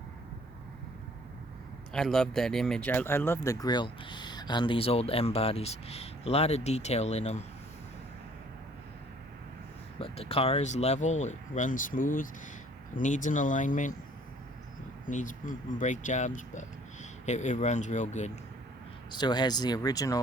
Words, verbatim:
I love that image. I, I love the grill on these old M bodies. A lot of detail in them. But the car is level, it runs smooth, needs an alignment, needs brake jobs, but it, it runs real good. Still has the original